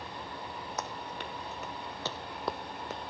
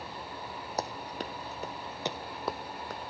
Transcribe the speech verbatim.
(no speech)